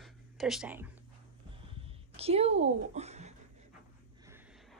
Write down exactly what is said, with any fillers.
They're staying. Cute.